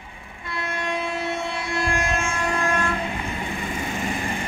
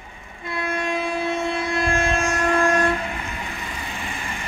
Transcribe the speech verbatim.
(no speech)